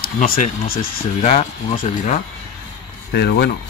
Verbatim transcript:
No sé, no sé si servirá o no servirá, pero bueno,